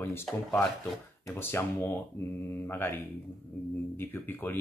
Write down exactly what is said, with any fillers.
ogni scomparto ne possiamo mh, magari mh, di più piccolini